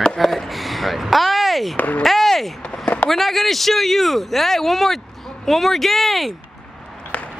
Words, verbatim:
All right. All right. Hey, hey, we're not gonna shoot you. Hey, one more, one more game.